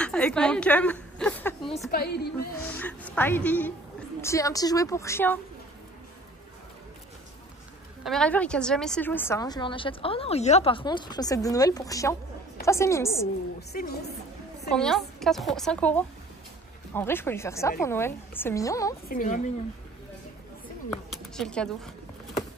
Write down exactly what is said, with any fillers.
Avec Spidey. Mon cum. Mon Spidey. Spidey. Petit, un petit jouet pour chien. Ah mais River il casse jamais ses jouets ça, hein. Je lui en achète. Oh non, il y a par contre chaussettes de Noël pour chien. Ça c'est Mims. Oh, c'est Mims. Combien? quatre, cinq euros. En vrai je peux lui faire ça pour Noël. C'est mignon non? C'est mignon. mignon. J'ai le cadeau.